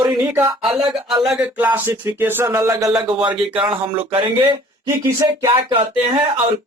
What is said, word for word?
और इन्हीं का अलग अलग क्लासिफिकेशन, अलग अलग वर्गीकरण हम लोग करेंगे कि किसे क्या कहते हैं और